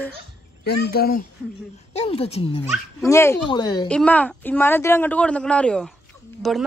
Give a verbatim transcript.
എന്താണ് എന്താ ചിഹ്നം ഇമ്മാനെന്തിനാ അങ്ങോട്ട് കൊടുക്കണ അറിയോ? ഇവിടുന്ന്